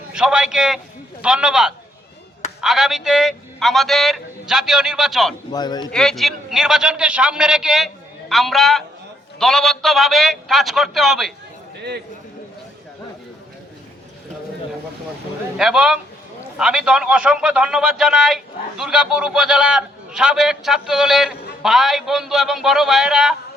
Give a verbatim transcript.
সবাইকে ধন্যবাদ। আগামীতে আমাদের জাতীয় নির্বাচন, এই নির্বাচনকে সামনে রেখে আমরা দলবদ্ধভাবে কাজ করতে হবে এবং আমি অসংখ্য ধন্যবাদ জানাই দুর্গাপুর উপজেলার সাবেক ছাত্রদলের ভাই বন্ধু এবং বড় ভাইয়েরা